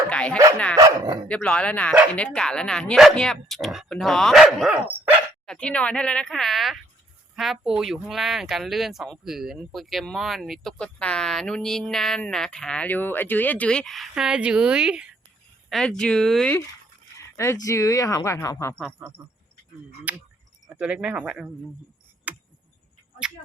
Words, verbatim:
ไก่ให้นะเรียบร้อยแล้วนะอินเนสกะแล้วนะเงียบเงียบคนท้องจัดที่นอนให้แล้วนะคะผ้าปูอยู่ข้างล่างกันเลื่อนสองผืนโปเกมอนมีตุ๊กตานู่นนี่นั่นนะคะดูอะจุ๋ยอะจุ๋ยอะจุ๋ยอะจุ๋ยอะจุ๋ยหอมก่อนหอมหอมหอมหอมตัวเล็กไม่หอมกัน